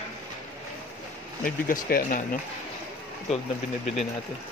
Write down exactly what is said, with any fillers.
May bigas kaya na, no? Tulad na binibili natin.